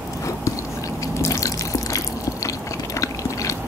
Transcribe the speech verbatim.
(no speech)